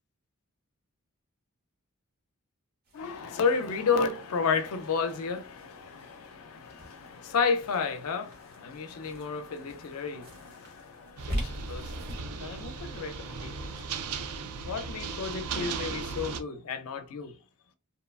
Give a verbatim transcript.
Sorry, we don't provide footballs here. Sci-fi, huh? I'm usually more of a literary fiction person. I'm open to recommendations. What made Project Hail Mary so good and not you?